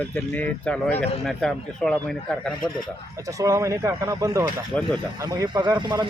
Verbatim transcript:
त्यांनी चालवाय घेतला नाही तर आमचे सोळा महिने कारखाना बंद होता. अच्छा, सोळा महिने कारखाना बंद होता बंद होता आणि मग हे पगार तुम्हाला